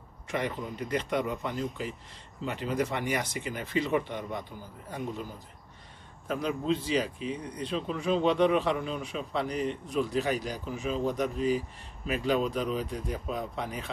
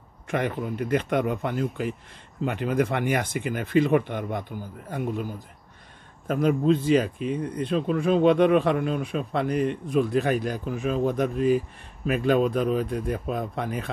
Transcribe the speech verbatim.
try করুন যে দেখতে পারবা পানি উকাই মাটির মধ্যে পানি আসছে কিনা ফিল করতে পারবা হাতের মধ্যে আঙ্গুলের মধ্যে আপনার বুঝছি আর কি এই সময় কোনো সময় ওয়েদারের কারণে অনেক সময় পানি জলদি খাইলে কোনো সময় ওয়েদার যদি মেঘলা ওয়েদার হয়ে দেখবা পানি